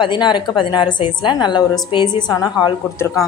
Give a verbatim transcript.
பதினாறுக்கு பதினாறு சைஸில் நல்ல ஒரு ஸ்பேசியஸான ஹால் கொடுத்துருக்காங்க.